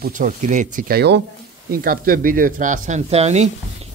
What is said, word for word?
pucolj ki létszike, jó? Inkább több időt rászentelni.